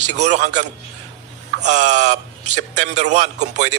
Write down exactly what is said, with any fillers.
siguro hanggang uh, September first kung pwede